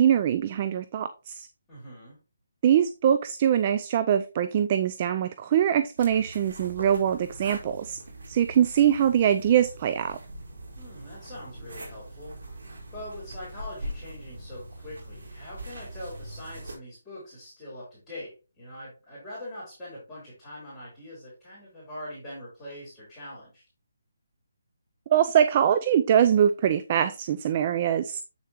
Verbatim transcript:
machinery behind your thoughts. Hmm. These books do a nice job of breaking things down with clear explanations and real world examples, so you can see how the ideas play out. Hmm, that sounds really helpful. But with psychology changing so quickly, how can I tell if the science in these books is still up to date? You know, I'd, I'd rather not spend a bunch of time on ideas that kind of have already been replaced or challenged. Well, psychology does move pretty fast in some areas.